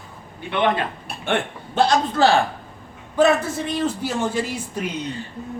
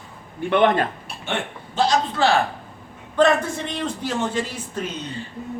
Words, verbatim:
di bawahnya? Eh, baguslah. Berarti serius dia mau jadi istri.